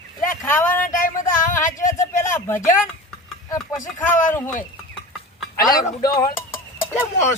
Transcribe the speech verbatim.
એટલે ખાવાના ટાઈમે તો આવા સાચવે છે પેલા ભજન પછી ખાવાનું હોય. અરે બુડો હોય એટલે